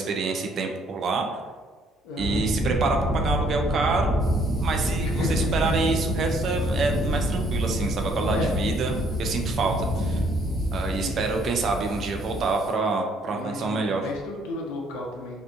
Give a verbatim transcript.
experiência e tempo por lá e se preparar para pagar um aluguel caro, mas se vocês superarem isso, o resto é, é mais tranquilo, assim, sabe? A qualidade de vida, eu sinto falta. Uh, e espero, quem sabe, um dia voltar para uma condição melhor. A estrutura do local também.